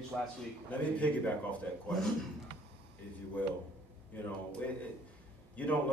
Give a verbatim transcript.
last week. Let me piggyback off that question, if you will. You know, it, it, you don't